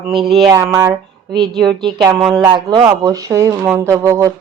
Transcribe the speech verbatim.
মিলিয়ে আমার ভিডিওটি কেমন লাগলো অবশ্যই মন্তব্য করতে